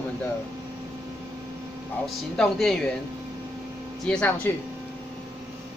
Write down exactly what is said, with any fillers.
我们的好行动电源接上去。